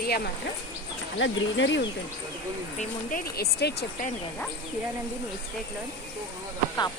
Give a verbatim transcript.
Area మాత్రం అలా greenery ఉంటుంది. మేము ఉండేది ఎస్టేట్ చెప్పాను కదా, హిరానందిని ఎస్టేట్లో ఒక